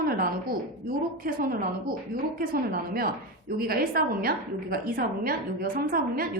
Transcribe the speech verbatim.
선을 나누고 요렇게 선을 나누고 요렇게 선을 나누면 여기가 일 사분면 여기가 이 사분면 여기가 삼 사분면